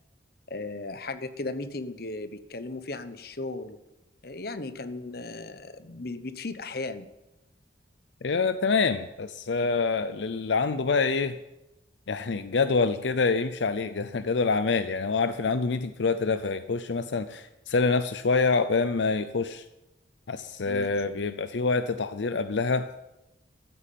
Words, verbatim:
آه، حاجة كده ميتنج بيتكلموا فيه عن الشغل. آه، يعني كان آه، بي- بتفيد أحيانا. هي تمام، بس آه، اللي عنده بقى ايه، يعني جدول كده يمشي عليه جدول اعمال. يعني هو عارف ان عنده ميتنج في الوقت ده، فيخش مثلا يسلي نفسه شويه عقبال ما يخش. بس مم. آه، بيبقى في وقت تحضير قبلها.